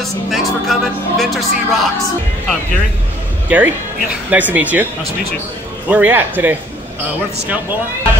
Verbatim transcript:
Thanks for coming. Vintersea rocks. I'm Gary. Gary? Yeah. Nice to meet you. Nice to meet you. Where are we at today? Uh, we're at the Scout Bar.